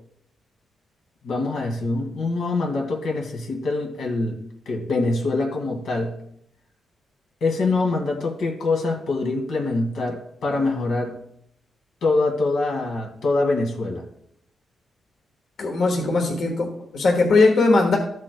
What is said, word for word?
vamos a decir, un, un nuevo mandato que necesita el, el- que Venezuela como tal, ese nuevo mandato, ¿qué cosas podría implementar para mejorar toda, toda, toda Venezuela? ¿Cómo así? ¿Cómo así? ¿Qué, cómo- o sea, ¿qué proyecto de mandato?